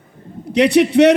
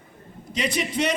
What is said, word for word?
Geçit ver.